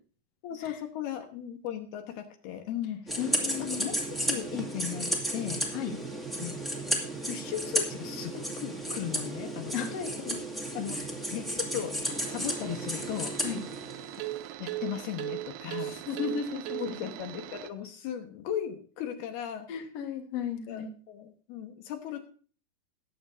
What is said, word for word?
そうそう、そこが、うん、ポイント高くて、うん。あともう一ついい点があって、はい。あの、プッシュ通知がすごく来るのね。あの、あ、例えあの、レシートをサボったりすると、はい。やってませんねとか、どうしちゃったんですかとか、もうすっごい来るから、はいはいなんか、はい。うん、サボる